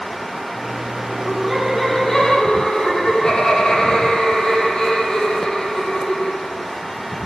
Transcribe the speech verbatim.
(no speech)